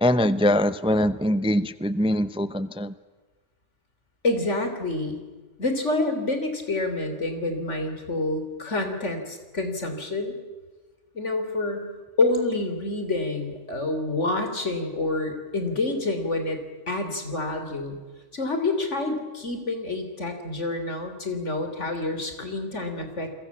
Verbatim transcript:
energized when I'm engaged with meaningful content. Exactly. That's why I've been experimenting with mindful content consumption. You know, for only reading, uh, watching, or engaging when it adds value. So, have you tried keeping a tech journal to note how your screen time affects